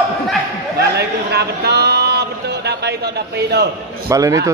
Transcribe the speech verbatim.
Balai itu sudah betul betul dah baik tu dah pergi tu. Balai itu